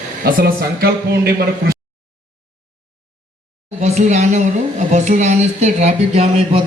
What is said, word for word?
అసలు సంకల్పం ఉండి మన కృషి బస్సులు రానివ్వరు, ఆ బస్సులు రానిస్తే ట్రాఫిక్ జామ్ అయిపోతుంది.